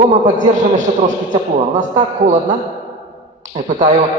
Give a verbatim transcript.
Дома поддерживаем еще трошки тепло. У нас так холодно. Я питаю,